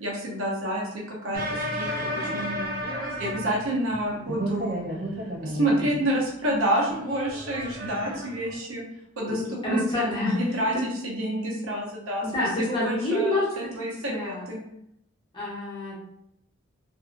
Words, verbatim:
Я всегда за, если какая-то скидка, почему нет. И обязательно буду смотреть на распродажу больше и ждать вещи по доступности, МЦД. не тратить все деньги сразу. Да, Да, без спасибо большое за надоедливости. твои Да. советы. А